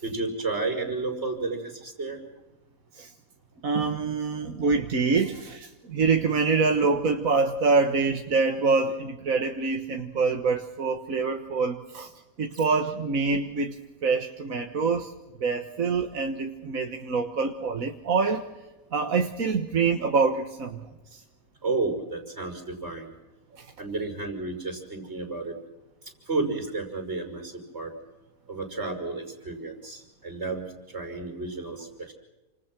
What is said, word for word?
Did you try any local delicacies there? Um, we did. He recommended a local pasta dish that was incredibly simple but so flavorful. It was made with fresh tomatoes, basil, and this amazing local olive oil. Uh, I still dream about it sometimes. Oh, that sounds divine. I'm getting hungry just thinking about it. Food is definitely a massive part of a travel experience. I love trying regional specialties.